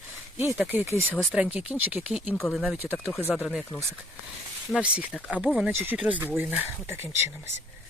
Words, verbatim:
І такий якийсь гостренький кінчик, який інколи навіть отак трохи задраний, як носик. На всіх так. Або вона чуть-чуть роздвоєна. Отаким чином ось.